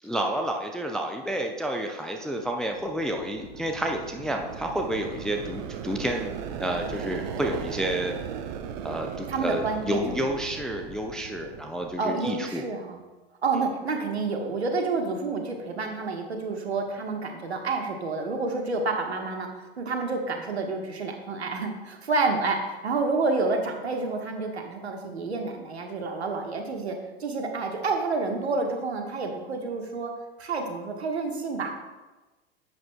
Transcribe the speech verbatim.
姥姥姥爷就是老一辈教育孩子方面，会不会有一因为他有经验嘛，他会不会有一些独独天呃，就是会有一些呃独他们的呃优观点。优势优势，然后就是哦，益处？优势哈。哦，那那肯定有。我觉得就是祖父母去陪伴他们，一个就是说他们感觉到爱是多的。如果说只有爸爸妈妈呢，那他们就感受的就只是两份爱，父爱母爱。然后如果有了长辈之后，他们就感受到的是爷爷奶奶呀，就是姥姥姥爷这些这些的爱，就爱他的人多了之后呢，他也不会就是说太怎么说太任性吧。